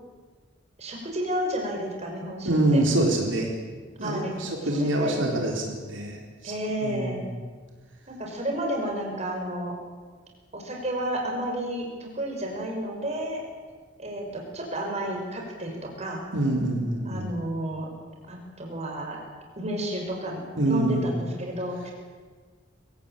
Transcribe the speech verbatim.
食事に合うじゃないですか、日本酒っうん、て。そうですよね。何はい。も食事に合わせそれで、ながらですもんね。えそう。うえん。なんかそれまでもなんかあの、お酒はあまり得意じゃないので、えっと、ちょっと甘いカクテルとか、うんあうんの、あとは梅酒とかうんうん。うんうん飲んでたんですけれど、